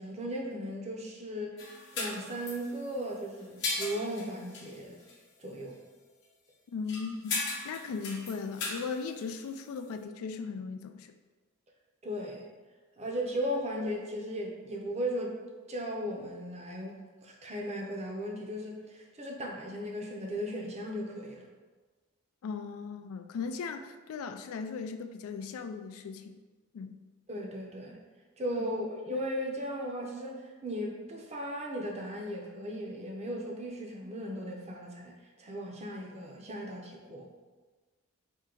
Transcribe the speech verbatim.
中间可能就是两三个就是希望环节左右。嗯，那肯定会了。如果一直输出的话，的确是很容易走神。对，而且提问环节其实也也不会说叫我们来开麦回答问题，就是就是打一下那个选择题的选项就可以了。哦，可能这样对老师来说也是个比较有效率的事情。嗯，对对对。就因为这样的话，其实你不发你的答案也可以，也没有说必须全部人都得发才才往下一个下一道题过。